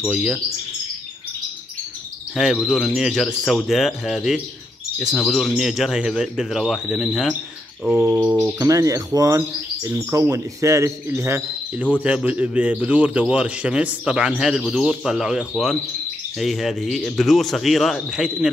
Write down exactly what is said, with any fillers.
شوية. هاي بذور النيجر السوداء، هذه اسمها بذور النيجر، هي بذرة واحدة منها. وكمان يا اخوان المكون الثالث اللي, اللي هو بذور دوار الشمس. طبعا هذه البذور طلعوا يا اخوان، هي هذه بذور صغيرة بحيث ان